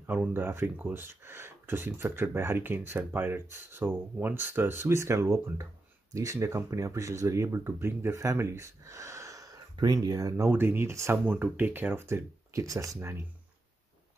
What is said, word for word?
around the African coast, which was infected by hurricanes and pirates. So once the Suez Canal opened, the East India Company officials were able to bring their families to India, and now they needed someone to take care of their kids as nanny.